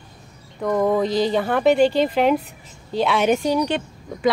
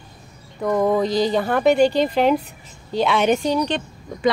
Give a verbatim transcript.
तो ये यहाँ पे देखें फ्रेंड्स, ये आयरसिन के